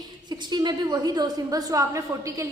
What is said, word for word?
sixty में भी वही दो सिंबल्स जो आपने फोर्टी के लिए